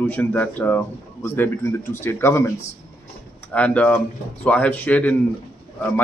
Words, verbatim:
that uh, was there between the two state governments. And um, so I have shared in uh, my